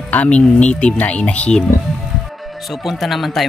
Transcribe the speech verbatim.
aming native na inahin. So punta naman tayo